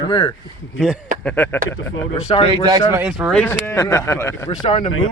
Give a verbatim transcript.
Come here. Yeah. Get the photo. We're starting. We're starting my inspiration. We're starting to move.